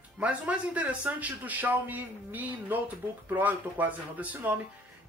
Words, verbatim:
Mas o mais interessante do Xiaomi Mi Notebook Pro, eu estou quase errando esse nome,